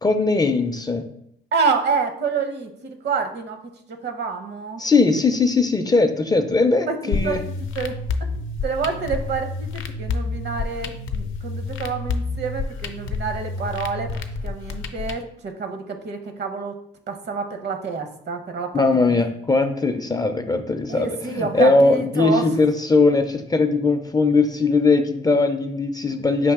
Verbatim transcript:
Codenames. Oh, eh, quello lì, ti ricordi, no, che ci giocavamo? Sì, sì, sì, sì, sì, certo, certo. E beh, Poi tutte, che... tutte- tutte le volte le partite perché indovinare, quando giocavamo insieme, perché indovinare le parole, praticamente cercavo di capire che cavolo ti passava per la testa, che era la parte Mamma più... mia, quante risate, quante Eh risate. sì, ho Erano capito. dieci persone a cercare di confondersi le idee, chi dava gli indizi sbagliati.